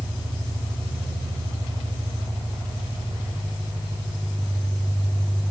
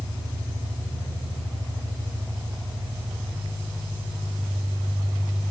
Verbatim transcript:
(no speech)